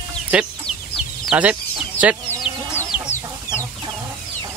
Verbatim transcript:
Sip. Ah, sip. Sip.